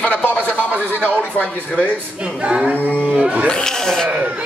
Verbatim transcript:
Van de papa's en mama's is in de olifantjes geweest.